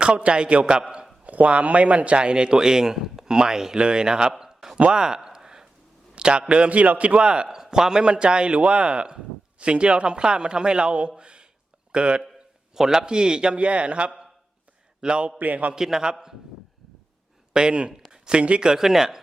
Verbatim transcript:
เข้าใจเกี่ยวกับความไม่มั่นใจในตัวเองใหม่เลยนะครับว่าจากเดิมที่เราคิดว่าความไม่มั่นใจหรือว่าสิ่งที่เราทำพลาดมันทำให้เราเกิดผลลัพธ์ที่ย่ำแย่นะครับเราเปลี่ยนความคิดนะครับเป็นสิ่งที่เกิดขึ้นเนี่ย